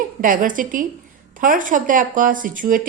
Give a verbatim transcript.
Diversity. Third शब्द है आपका सिचुएटेड।